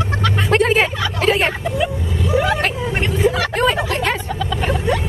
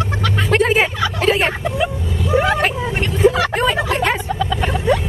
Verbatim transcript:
Wait, do it again. Wait, do it again. Wait. Wait, wait, wait, yes.